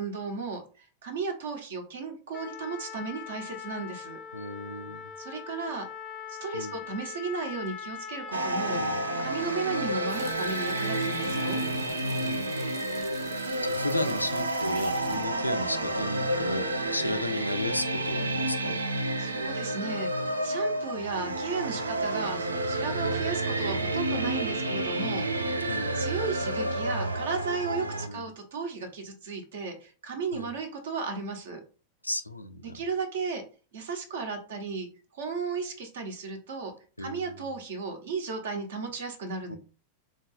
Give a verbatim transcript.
運動も髪や頭皮を健康に保つために大切なんです。へえ。それから、ストレスをうん。溜めすぎないように気をつけることも、髪のメラニンを守るために役立つんですよ。なるほど。じゃあ、普段のシャンプーや髪のケアの仕方によって、仕上がりがやりやすく変わりますか？そうですね。シャンプーやケアの仕方が、その白髪を増やすことはほとんどないんですけれども、はい。強い刺激やカラ剤をよく使うと頭皮が傷ついて、髪に悪うん。いことはあります。そうなんだ。できるだけ優しく洗ったり、保温を意識したりすると、へ髪や頭え。皮をいい状態に保ちやすくなるん